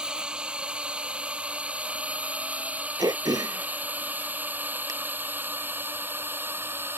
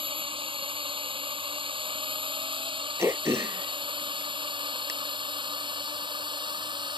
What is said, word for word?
(no speech)